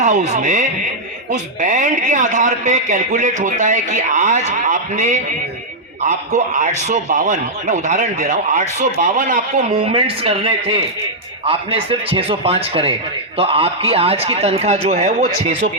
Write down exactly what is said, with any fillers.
house में उस band के आधार पे कैलकुलेट होता है कि आज आपने आपको आठ सौ बावन, मैं उदाहरण दे रहा हूं, आठ सौ बावन आपको मूवमेंट्स करने थे, आपने सिर्फ छह सौ पाँच करे, तो आपकी आज की तनख्वाह जो है वो छह सौ